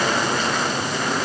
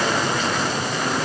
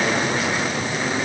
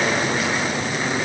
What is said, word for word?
(no speech)